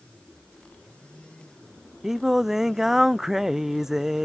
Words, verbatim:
People think I'm crazy.